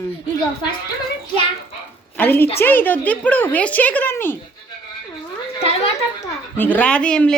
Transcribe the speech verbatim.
అది ఇచ్చే ఇది వద్దు ఇప్పుడు వేస్ట్ చేయకు దాన్ని నీకు రాదు ఏం లేదు